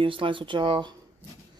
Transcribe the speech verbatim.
Slice with y'all.